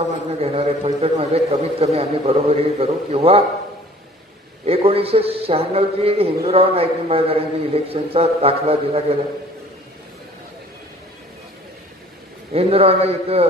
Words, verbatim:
घेणारे फलटणमध्ये कमीत कमी आम्ही बरोबरी करू किंवा एकोणीसशे शहाण्णवची हिंदूराव नाईक निंबाळकरांनी इलेक्शनचा दाखला दिला गेला. हिंदूरावला इथं